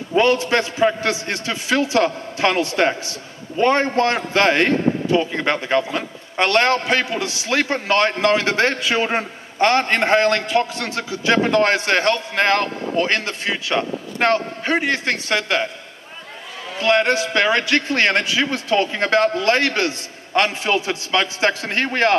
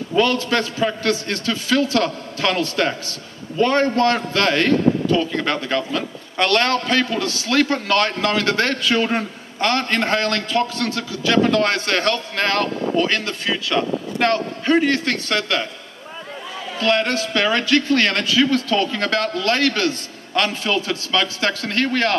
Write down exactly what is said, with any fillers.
World's best practice is to filter tunnel stacks. Why won't they, talking about the government, allow people to sleep at night knowing that their children aren't inhaling toxins that could jeopardise their health now or in the future? Now, who do you think said that? Gladys Berejiklian, and she was talking about Labor's unfiltered smokestacks, and here we are.